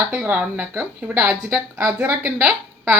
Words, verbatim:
ബാക്കിൽ റൗണ്ട് നെക്കും. ഇവിടെ അജ്രക് അജ്രക്കിൻ്റെ